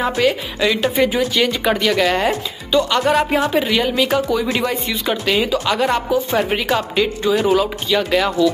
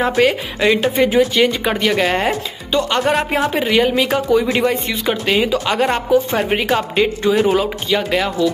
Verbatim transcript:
यहाँ पे इंटरफेस जो है चेंज कर दिया गया है। तो अगर आप यहाँ पे रियलमी का कोई भी डिवाइस यूज करते हैं तो अगर आपको फरवरी का अपडेट जो है रोल आउट किया गया होगा